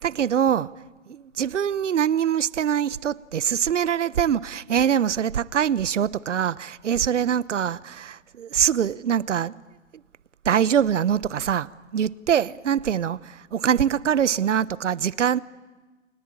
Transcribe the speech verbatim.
だけど自分に何にもしてない人って勧められても、えー、でもそれ高いんでしょとか、えー、それなんかすぐなんか大丈夫なのとかさ言って、なんていうの、お金かかるしなとか時間